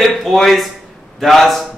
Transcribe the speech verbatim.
depois das